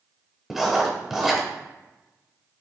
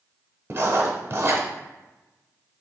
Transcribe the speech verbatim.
(no speech)